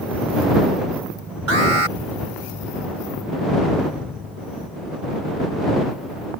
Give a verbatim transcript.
(no speech)